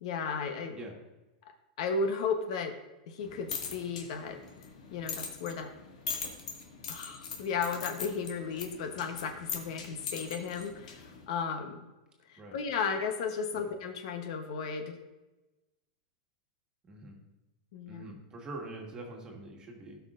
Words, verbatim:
Yeah, I Yeah. I I would hope that he could see that, you know, that's where that yeah, where that behavior leads, but it's not exactly something I can say to him. Um, but Right. yeah, I guess that's just something I'm trying to avoid. Mhm. Yeah. Mhm. For sure, and it's definitely something that you should be